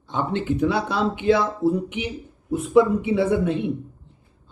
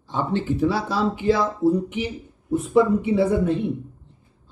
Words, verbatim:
आपने कितना काम किया उनकी उस पर उनकी नजर नहीं,